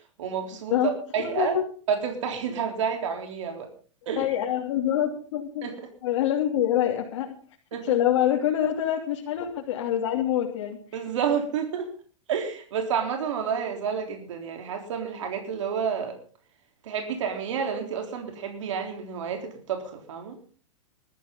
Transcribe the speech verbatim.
ومبسوطة ورايقة، فتفتحي تفتحي تعمليها بقى. رايقة بالضبط لازم تبقي رايقة فاهمة، عشان لو بعد كل ده طلعت مش حلوة هت هتزعلي موت يعني. بالضبط. بس عامةً والله هي سهلة جدًا، يعني حاسة من الحاجات اللي هو تحبي تعمليها لو أنتِ أصلًا بتحبي يعني من هواياتِك الطبخ، فاهمة؟